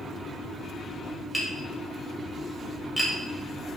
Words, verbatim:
(no speech)